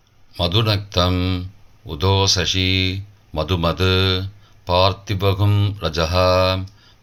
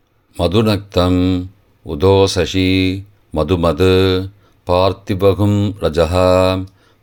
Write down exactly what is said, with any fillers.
மதுநக்தம் உதோசசி மதுமது பார்த்திபகும் ரஜஹ